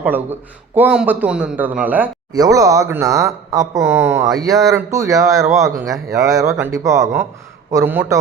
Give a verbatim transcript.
அளவுக்கு கோயம்புத்தூர்ன்றதுனால எவ்வளோ ஆகுன்னா அப்போ ஐயாயிரம் டு ஏழாயிரரூவா ஆகுங்க. ஏழாயிரரூவா கண்டிப்பாக ஆகும். ஒரு மூட்டை